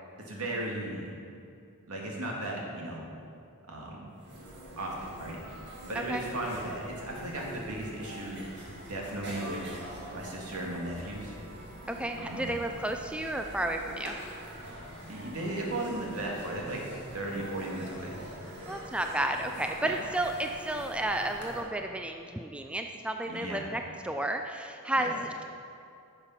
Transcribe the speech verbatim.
it's very, like, it's not that, you know, um, often, right? But okay. Everybody's fine with it. It's, I feel like I have the biggest issue, definitely, with my sister and my nephews. Okay. Did they live close to you or far away from you? They, it wasn't live that far. They're like thirty, forty minutes away. Well, that's not bad. Okay. But it's still, it's still a, a little bit of an inconvenience. It's not like they yeah. live next door. Has